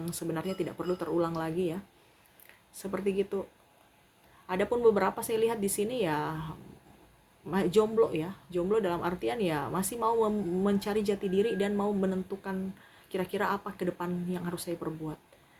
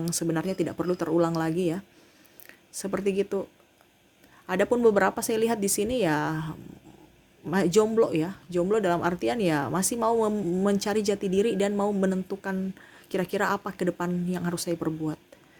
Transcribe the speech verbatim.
sebenarnya tidak perlu terulang lagi ya. Seperti gitu. Adapun beberapa saya lihat di sini ya jomblo ya. Jomblo dalam artian ya masih mau mencari jati diri dan mau menentukan kira-kira apa ke depan yang harus saya perbuat.